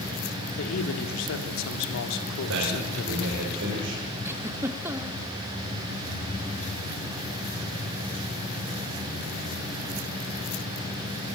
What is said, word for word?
They even intercepted some small supports.